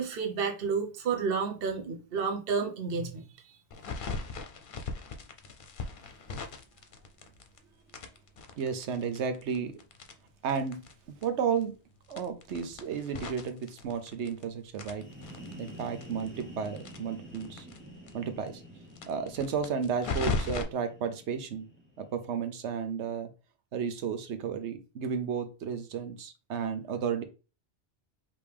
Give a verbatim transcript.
feedback loop for long-term long-term engagement. Yes, and exactly. And what all of this is integrated with smart city infrastructure, right? The impact multiply, multiples, multiplies. Uh, sensors and dashboards uh, track participation, uh, performance, and uh, resource recovery, giving both residents and authority